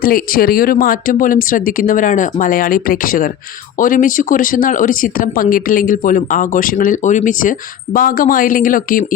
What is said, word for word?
ചിത്രത്തിലെ ചെറിയൊരു മാറ്റം പോലും ശ്രദ്ധിക്കുന്നവരാണ് മലയാളി പ്രേക്ഷകർ. ഒരുമിച്ച് കുറച്ചുനാൾ ഒരു ചിത്രം പങ്കിട്ടില്ലെങ്കിൽ പോലും ആഘോഷങ്ങളിൽ ഒരുമിച്ച് ഭാഗമായില്ലെങ്കിലൊക്കെയും